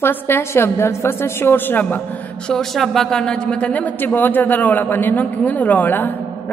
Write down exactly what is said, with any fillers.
First है शब्द अर्थ, first है शोर शराबा। शोर शराबा करना जिवें कहंदे बच्चे बहुत ज़्यादा रौला पाने, क्यों रौला